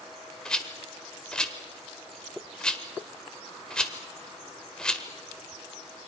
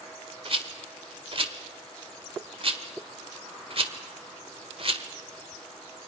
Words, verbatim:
(no speech)